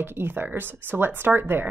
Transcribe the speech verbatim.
ethers. So let's start there.